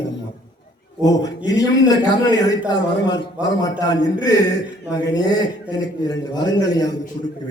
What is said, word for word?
ஓ இனியும் இந்த கர்ணனை அழைத்தால் வரமா வரமாட்டான் என்று மகனே எனக்கு இரண்டு வரங்களை அவருக்கு கொடுக்க